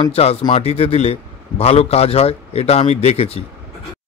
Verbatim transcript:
চাষ মাটিতে দিলে ভালো কাজ হয়, এটা আমি দেখেছি।